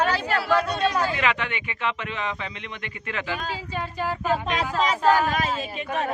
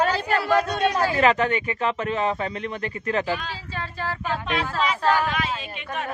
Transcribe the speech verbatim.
किती राहतात एकेका फॅमिली मध्ये किती राहतात? तीन चार चार पाच पाच सहा